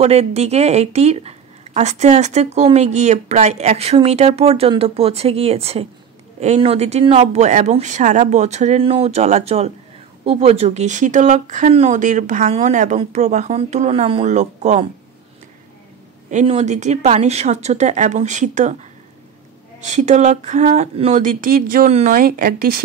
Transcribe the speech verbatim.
উপরের দিকে এটি আস্তে আস্তে কমে গিয়ে প্রায় একশো মিটার পর্যন্ত পৌঁছে গিয়েছে। এই নদীটি নব্য এবং সারা বছরের নৌ চলাচল উপযোগী। শীতলক্ষ্যা নদীর ভাঙন এবং প্রবাহন তুলনামূলক কম। এই নদীটির পানির স্বচ্ছতা এবং শীত শীতলক্ষ্যা নদীটির জন্যই একটি